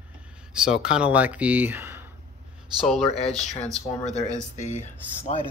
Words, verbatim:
So kind of like the Solar Edge transformer, there is the slide